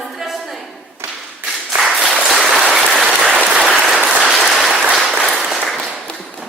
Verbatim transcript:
Страшний.